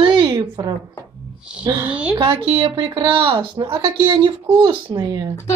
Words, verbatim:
цифров. Какие прекрасные, а какие они вкусные.